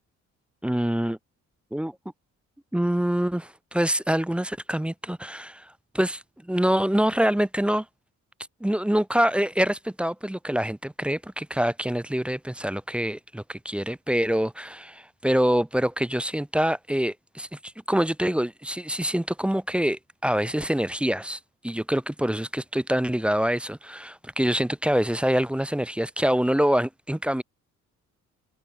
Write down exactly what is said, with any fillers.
Mm, mm, mm, pues algún acercamiento, pues no, no, realmente no. Nu- nunca he, he respetado pues lo que la gente cree porque cada quien es libre de pensar lo que, lo que quiere, pero, pero, pero que yo sienta, eh, si- como yo te digo, sí, sí siento como que a veces energías, y yo creo que por eso es que estoy tan ligado a eso, porque yo siento que a veces hay algunas energías que a uno lo van encaminando